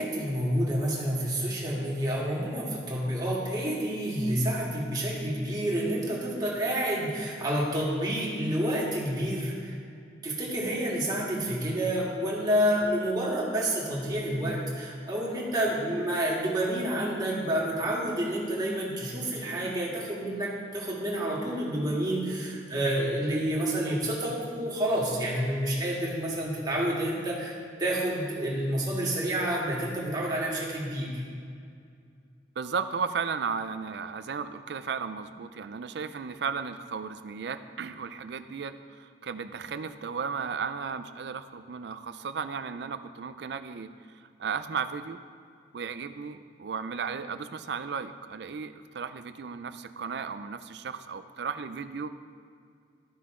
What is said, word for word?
موجودة مثلًا في السوشيال ميديا أو عمومًا في التطبيقات، هي دي اللي ساعدت بشكل كبير إن أنت تفضل قاعد على التطبيق لوقت كبير؟ تفتكر هي اللي ساعدت في كده والّا لمجرد بس تضييع الوقت أو إن أنت ما الدوبامين عندك بقى متعوّد إن أنت دايمًا تشوف الحاجة تاخد منك تاخد منها على طول الدوبامين آآ اللي مثلًا يبسطك وخلاص، يعني مش قادر مثلًا تتعوّد إن أنت تاخد المصادر السريعة بقيت أنت متعوّد عليها بشكل كبير. بالضبط، هو فعلًا ع يعني زي ما بتقول كده فعلًا مضبوط، يعني أنا شايف إن فعلًا الخوارزميات والحاجات ديّة كانت بتدخّلني في دوّامة أنا مش قادر أخرج منها، خاصةً يعني إن أنا كنت ممكن آجي أ أسمع فيديو ويعجبني وأعمل عليه أدوس مثلًا عليه لايك، ألاقيه اقترح لي فيديو من نفس القناة أو من نفس الشخص أو اقترح لي فيديو